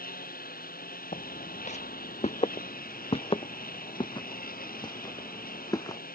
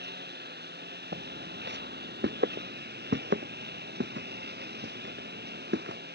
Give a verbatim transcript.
(no speech)